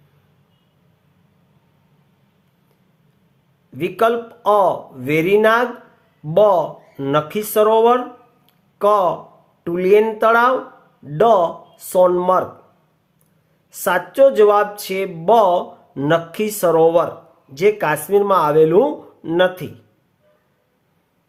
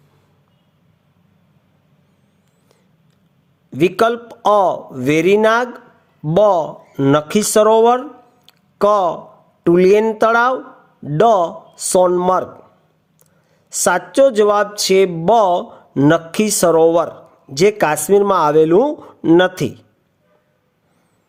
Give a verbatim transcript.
વિકલ્પ અ વેરીનાગ, બ નખી સરોવર, ક ટુલિયન તળાવ, ડ સોનમર્ગ. સાચો જવાબ છે બ નખી સરોવર, જે કાશ્મીરમાં આવેલું નથી.